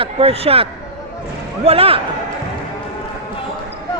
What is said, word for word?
First shot. Wala.